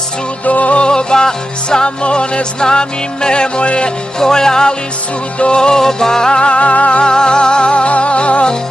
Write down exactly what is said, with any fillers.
su doba, samo ne znam ime moje, koja li su doba.